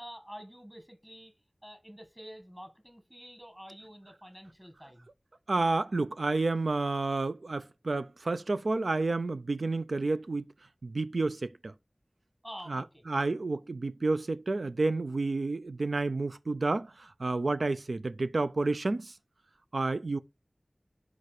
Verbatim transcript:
uh, are you basically uh, in the sales marketing field, or are you in the financial side? Uh, look, I am uh, uh, f- first of all, I am beginning career with B P O sector. Ah, uh, okay. I okay, B P O sector. uh, Then we then I move to the uh, what I say the data operations. Uh, you